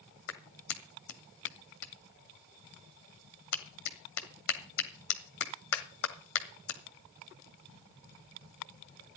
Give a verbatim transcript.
(no speech)